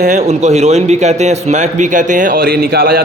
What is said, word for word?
हैं उनको हीरोइन भी कहते हैं, स्मैक भी कहते हैं और ये निकाला जाता है